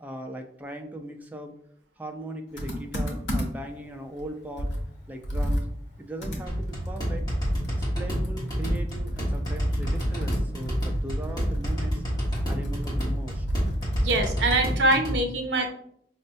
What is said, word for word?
uh, like trying to mix up harmonic with a guitar or banging on an old part like drums. It doesn't have to be perfect. It's playful, creative, and sometimes ridiculous. So, but those are all the moments I remember the most. Yes, and I tried making my